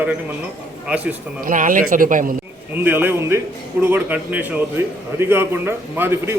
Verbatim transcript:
మనం ఆశిస్తున్నాను. ఆన్లైన్ సదుపాయం ఉంది, ముందు ఎలా ఉంది, ఇప్పుడు కూడా కంటిన్యూషన్ అవుతుంది. అది కాకుండా మాది ఫ్రీ